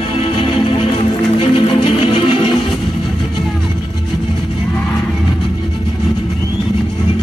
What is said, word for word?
(no speech)